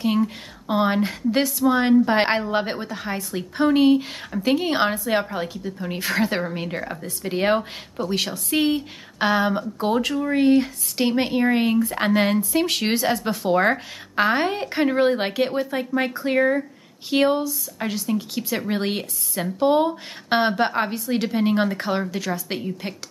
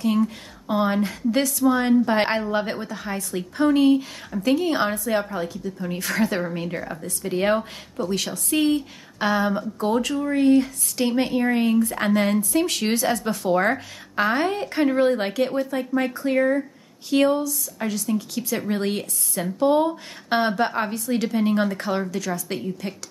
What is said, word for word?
on this one, but I love it with the high sleek pony. I'm thinking honestly I'll probably keep the pony for the remainder of this video, but we shall see. Um, gold jewelry, statement earrings, and then same shoes as before. I kind of really like it with like my clear heels. I just think it keeps it really simple, uh, but obviously depending on the color of the dress that you picked